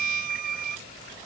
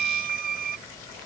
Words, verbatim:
(no speech)